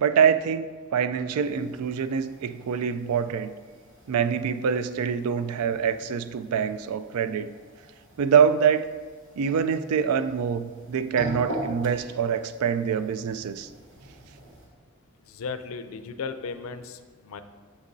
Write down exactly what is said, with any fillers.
But I think financial inclusion is equally important. Many people still don't have access to banks or credit. Without that, even if they earn more, they cannot invest or expand their businesses. Exactly, digital payments,